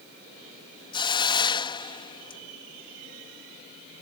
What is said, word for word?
(no speech)